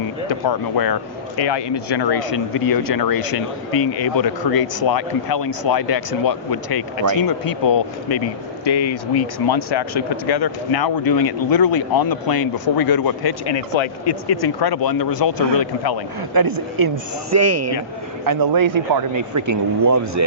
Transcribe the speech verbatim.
department where A I image generation, video generation, being able to create slide, compelling slide decks in what would take a right. team of people, maybe days, weeks, months to actually put together. Now we're doing it literally on the plane before we go to a pitch, and it's like, it's it's incredible, and the results are really compelling. That is insane, yeah. And the lazy part of me freaking loves it.